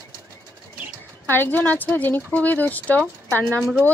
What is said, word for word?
আরেকজন আছে যিনি খুবই দুষ্ট, তার নাম রোজ।